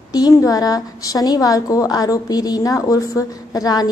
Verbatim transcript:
team द्वारा शनिवार को आरोपी रीना उर्फ रानी